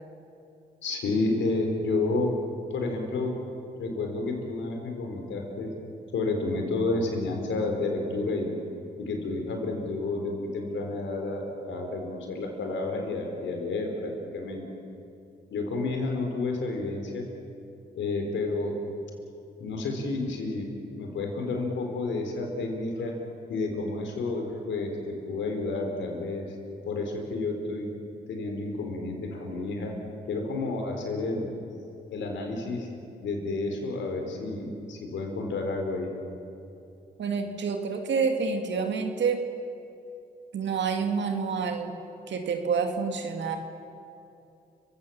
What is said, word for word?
Sí, eh, yo, por ejemplo, recuerdo que tú una vez me comentaste sobre tu método de enseñanza de lectura y, y que tu hija aprendió de muy temprana edad a, a reconocer las palabras y a, y a leer prácticamente. Yo con mi hija no tuve esa vivencia, eh, pero no sé si, si me puedes contar un poco de esa técnica y de cómo eso pues te pudo ayudar, tal vez por eso es que yo estoy teniendo inconvenientes con mi hija. Quiero como hacer el, el análisis desde eso, a ver si, si puedo encontrar algo ahí. Bueno, yo creo que definitivamente no hay un manual que te pueda funcionar